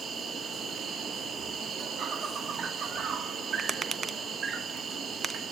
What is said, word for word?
(no speech)